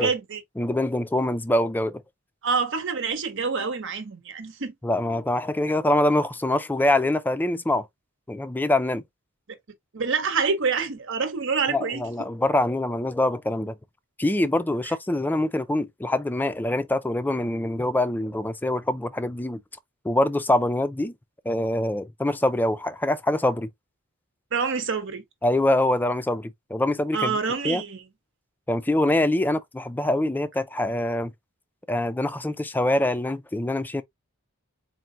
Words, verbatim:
دي اندبندنت وومنز بقى والجو ده. اه فاحنا بنعيش الجو قوي معاهم يعني. لا ما طبعا احنا كده كده طالما ده ما يخصناش وجاي علينا فليه نسمعه بعيد عننا. بنلقح عليكم يعني اعرفوا بنقول عليكم لا ايه. لا لا بره عننا مالناش دعوه بالكلام ده. في برضو الشخص اللي انا ممكن اكون لحد ما الاغاني بتاعته قريبه من من جو بقى الرومانسيه والحب والحاجات دي و- وبرضو الصعبانيات دي. آه... تامر صبري او ح- حاجه حاجه صبري. رامي صبري. ايوه هو ده رامي صبري. رامي صبري كان اه ليه رامي. اغنيه كان في اغنيه ليه انا كنت بحبها قوي اللي هي بتاعت ح... آه... آه، ده انا خصمت الشوارع اللي انت اللي انا مشيت